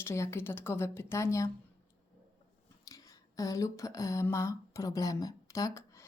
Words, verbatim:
jeszcze jakieś dodatkowe pytania lub ma problemy, tak?